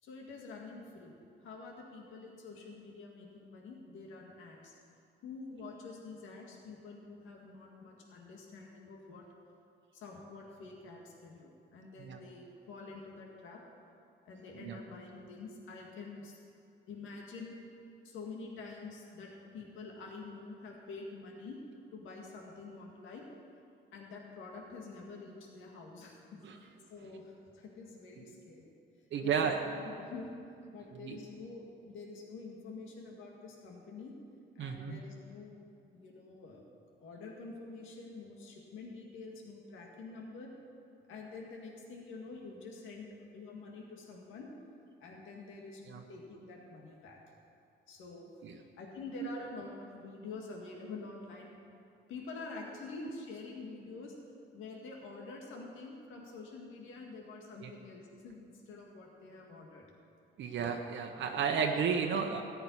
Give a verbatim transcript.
So it is running free. How are the people in social media making money? They run ads. Who watches these ads? People who have not much understanding of what some what fake ads can do, and then Yeah. they fall into the trap and they end up Yep. buying things. I can s- imagine so many times that people I know have paid money to buy something online and that product has never reached their house. So that is very scary. I Yeah. said, but there is y- no there is no information about this company, and there mhm. is no you know uh, order confirmation, no shipment details, no tracking number, and then the next thing you know, you've just sent your money to someone, and then there is no Yeah. taking that money back. So Yeah. I think there are a lot of videos available online. People are actually sharing videos where they ordered something from social media and they got Yeah. something else instead of what they have ordered. Yeah. Yeah. I, I agree. You know,